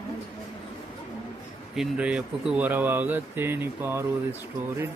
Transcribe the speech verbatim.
இன்றைய புது வரவாக தேனி பார்வதி ஸ்டோரில்